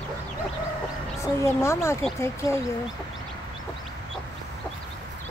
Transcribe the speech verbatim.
So your mama could take care of you.